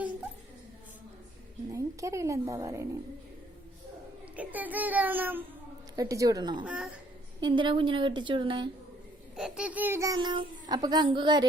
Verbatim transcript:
എനിക്കറിയില്ല എന്താ പറയണേ. കെട്ടിച്ചു വിടണോ? എന്തിനാ കുഞ്ഞിനെ കെട്ടിച്ചു വിടണേ? അപ്പൊ കങ്കു കര